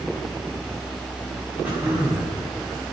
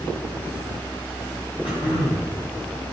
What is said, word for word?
(no speech)